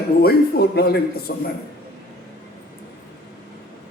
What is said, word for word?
wife ஒரு நாள் என்கிட்ட சொன்னாங்க,